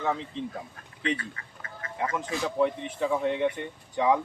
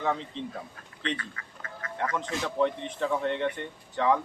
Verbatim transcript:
আমি কিনতাম কেজি, এখন সেটা পঁয়ত্রিশ টাকা হয়ে গেছে চাল।